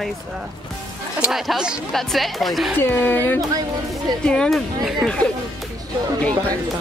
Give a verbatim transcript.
A tight hug, that's it. Darren, Darren.